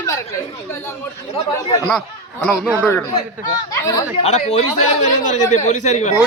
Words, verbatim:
അണ്ണാ അണ്ണാ ഒന്നും കൊണ്ടുപോയി. പോലീസുകാർ പോലീസുകാർ